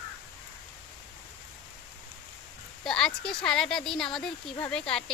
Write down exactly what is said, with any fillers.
তো আজকে সারাটা দিন আমাদের কিভাবে কাটে